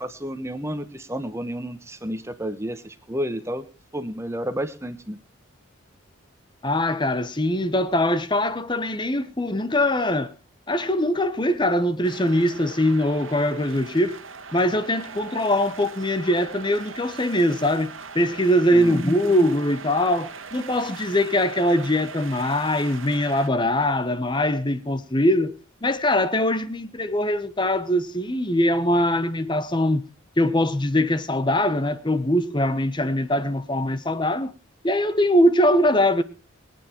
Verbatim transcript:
faço nenhuma nutrição, não vou nenhum nutricionista para ver essas coisas e tal, pô, melhora bastante, né? Ah, cara, sim, total. Eu te falar que eu também nem fui, nunca, acho que eu nunca fui, cara, nutricionista, assim, ou qualquer coisa do tipo, mas eu tento controlar um pouco minha dieta meio no que eu sei mesmo, sabe? Pesquisas aí no Google e tal. Não posso dizer que é aquela dieta mais bem elaborada, mais bem construída, mas, cara, até hoje me entregou resultados assim, e é uma alimentação que eu posso dizer que é saudável, né? Porque eu busco realmente alimentar de uma forma mais saudável, e aí eu tenho útil ao agradável.